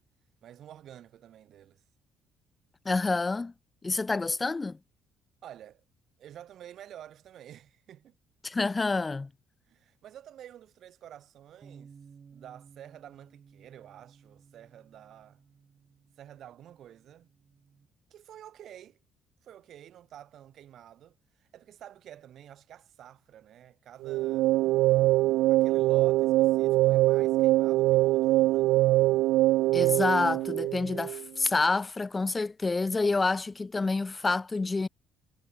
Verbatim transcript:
Mas um orgânico também deles. Aham. E você tá gostando? Olha, eu já tomei melhores também. Aham. Mas eu tomei um dos Três Corações da Serra da Mantiqueira, eu acho. ou Serra da. Serra da alguma coisa. Que foi ok. Foi ok, não tá tão queimado. É porque sabe o que é também? Acho que a safra, né? Cada. Aquele lote específico é mais queimado que o outro ou não. Exato, depende da f- safra, com certeza. E eu acho que também o fato de